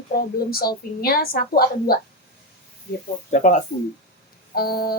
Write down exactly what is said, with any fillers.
problem solvingnya satu atau dua gitu. Siapa nggak sepuluh? Uh,